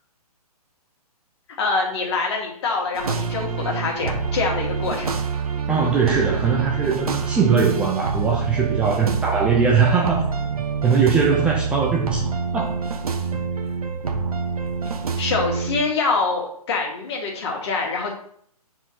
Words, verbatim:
呃，你来了，你到了，然后你征服了他，这样这样的一个过程。哦，对，是的，可能还是跟性格有关吧。我还是比较这种大大咧咧的，哈哈，可能有些人不太喜欢我这种型。首先要敢于面对挑战，然后